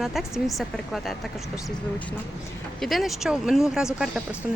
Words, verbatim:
На тексті він все перекладає, також досить зручно. Єдине, що минулого разу карта просто не